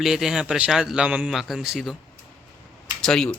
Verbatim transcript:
लेते हैं प्रसाद। ला मम्मी माखन मिश्री दो, सॉरी